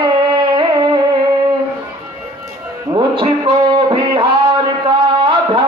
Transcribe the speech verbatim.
मुझको भी हार का